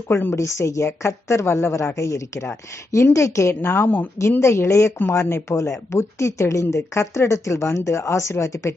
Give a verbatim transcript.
கொள்ளும்படி செய்ய கர்த்தர் வல்லவராக இருக்கிறார். இன்றைக்கே நாமும் இந்த இளைய குமாரனை போல புத்தி தெளிந்து கர்த்தரிடத்தில் வந்து ஆசீர்வாதத்தை பெற்று